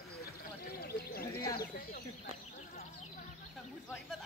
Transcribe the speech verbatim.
Da muss man immer